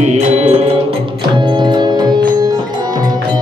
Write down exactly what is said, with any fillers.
you.